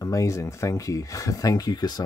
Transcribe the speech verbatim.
Amazing. Thank you. Thank you, Cassandra.